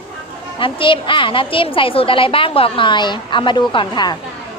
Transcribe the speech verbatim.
น้ำจิ้มอ่ะน้ำจิ้มใส่สูตรอะไรบ้างบอกหน่อยเอามาดูก่อนค่ะ